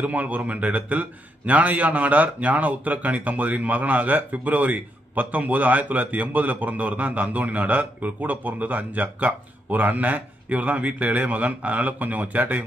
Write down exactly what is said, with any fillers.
திருமால்புரம் என்ற இடத்தில் ஞானையா நாடார் ஞான உத்தரக்கணி தம்பதியின் மகனாக பிப்ரவரி பத்தொன்பது ஆயிரத்தி தொள்ளாயிரத்தி எண்பதுல பிறந்தவர் தான் இந்த அந்தோணி நாடார். இவர் கூட பிறந்தது அஞ்சு அக்கா, ஒரு அண்ணன். இவர் தான் வீட்டுல இளைய மகன். அதனால கொஞ்சம் சேட்டை